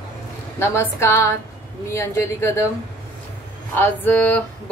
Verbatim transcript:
नमस्कार, मी अंजली कदम। आज